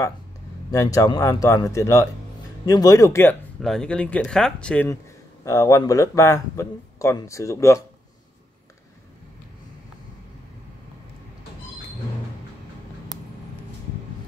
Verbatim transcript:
nhanh chóng, an toàn và tiện lợi. Nhưng với điều kiện là những cái linh kiện khác trên uh, OnePlus ba vẫn còn sử dụng được.